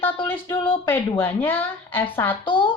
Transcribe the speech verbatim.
Kita tulis dulu P dua-nya S satu